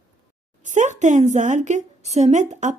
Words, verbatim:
Certaines algues se mettent à